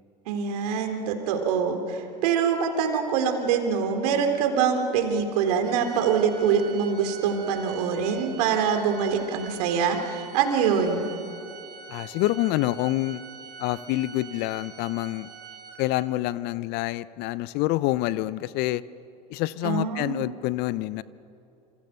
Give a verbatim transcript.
Ayan, totoo. Pero matanong ko lang din 'no, meron ka bang pelikula na paulit-ulit mong gustong panoorin para bumalik ang saya? Ano yun? Ah, siguro kung ano, kung, ah, feel good lang, tamang kailangan mo lang ng light na ano, siguro Home Alone kasi isa siya sa mga pinanood Oh, ko no'n, eh, na